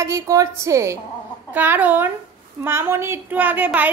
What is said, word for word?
করছে কারণ মামনি একটু আগে বাইরে